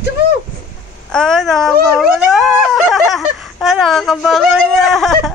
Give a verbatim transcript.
Oh, nakakabango na! Ah, nakakabango na!